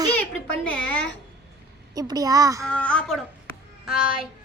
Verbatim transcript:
இப்படி பண்ணு இப்படியா ஆ போடும் ஹாய்